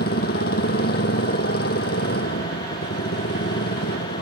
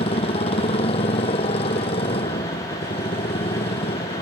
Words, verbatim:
(no speech)